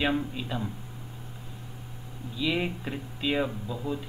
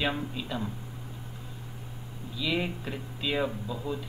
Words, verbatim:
कृत्यम इदम, ये कृत्य बहुत